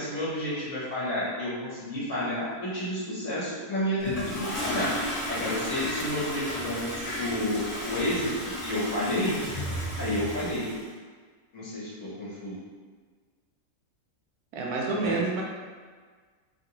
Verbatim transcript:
se meu objetivo é falhar e eu conseguir falhar, eu tive sucesso na minha tentativa de falhar. Agora, se se o meu objetivo é o o êxito e eu falhei, aí eu falhei. Não sei se estou confuso. É mais ou menos, mas